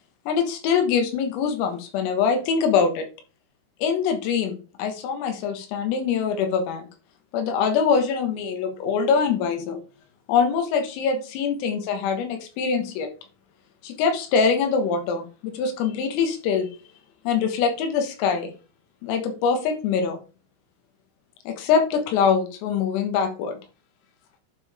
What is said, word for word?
and it still gives me goosebumps whenever I think about it. In the dream, I saw myself standing near a riverbank, but the other version of me looked older and wiser, almost like she had seen things I hadn't experienced yet. She kept staring at the water, which was completely still and reflected the sky like a perfect mirror, except the clouds were moving backward.